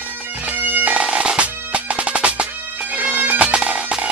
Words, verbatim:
(no speech)